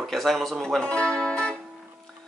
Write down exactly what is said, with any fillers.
porque ya saben, no soy muy bueno.